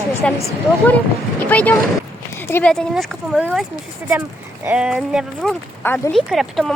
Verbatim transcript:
Ставим светофоры и пойдем. Ребята, немножко помылилась. Мы сейчас идем э, не в Аврору, а до лікаря, потім